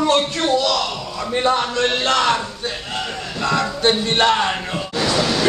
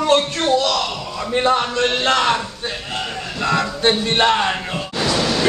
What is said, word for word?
Lo chiudo, a Milano è l'arte, l'arte è Milano.